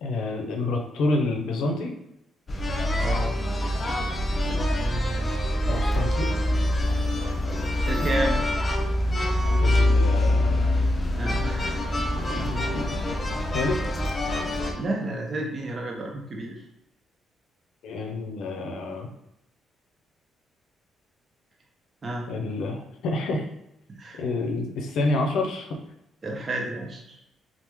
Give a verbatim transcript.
آآ الإمبراطور البيزنطي؟ آه. قسطنطين. الكام؟ التالت؟ لا، لا، تالت مين يا راجل ده رقم كبير. ال آه. ال ال الثاني عشر. الحادي عشر.